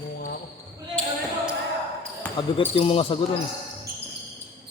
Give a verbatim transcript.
Kabigat yung mga sagutan.